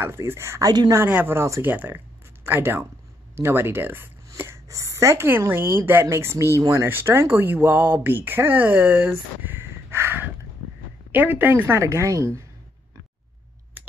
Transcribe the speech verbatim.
policies. I do not have it all together. I don't. Nobody does. Secondly, that makes me want to strangle you all because everything's not a game.